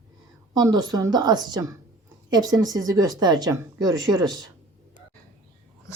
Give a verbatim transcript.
Ondan sonra da asacağım. Hepsini size göstereceğim. Görüşürüz.